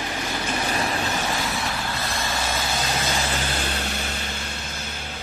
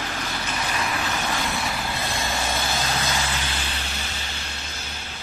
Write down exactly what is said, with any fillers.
(no speech)